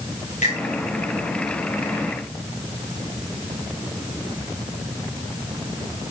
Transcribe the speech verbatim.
(no speech)